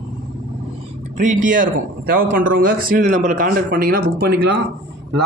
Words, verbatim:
ப்ரீட்டியாக இருக்கும். தேவை பண்ணுறவங்க ஸ்க்ரீன் நம்பரில் கான்டாக்ட் பண்ணிங்கன்னா புக் பண்ணிக்கலாம்.